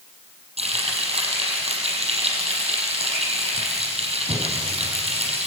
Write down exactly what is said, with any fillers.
(no speech)